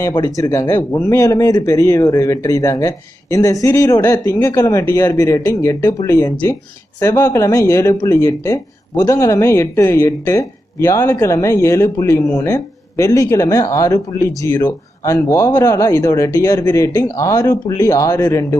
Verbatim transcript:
படிச்சிருக்காங்க. உண்மையாலுமே இது பெரிய ஒரு வெற்றி தாங்க. இந்த சீரியலோட திங்கக்கிழமை டிஆர்பி ரேட்டிங் எட்டு புள்ளி அஞ்சு, செவ்வாய்க்கிழமை ஏழு புள்ளி எட்டு, புதன்கிழமை எட்டு எட்டு, வியாழக்கிழமை ஏழு புள்ளி மூணு, வெள்ளிக்கிழமை ஆறு புள்ளி ஜீரோ அண்ட் ஓவராலாக இதோட டிஆர்பி ரேட்டிங் ஆறு புள்ளி ஆறு ரெண்டு.